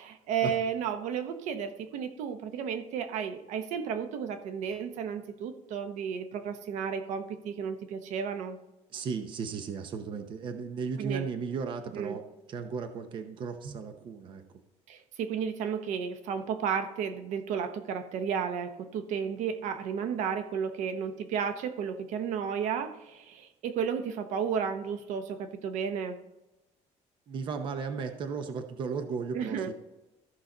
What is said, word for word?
Ehm, no, volevo chiederti, quindi tu praticamente hai hai sempre avuto questa tendenza innanzitutto di procrastinare i compiti che non ti piacevano? Sì, sì, sì, sì, assolutamente. E d negli ultimi anni è Quindi migliorata, mh. però c'è ancora qualche grossa lacuna, ecco. Sì, quindi diciamo che fa un po' parte d del tuo lato caratteriale, ecco. Tu tendi a rimandare quello che non ti piace, quello che ti annoia e quello che ti fa paura, giusto, se ho capito bene? Mi fa male ammetterlo, soprattutto all'orgoglio, però sì.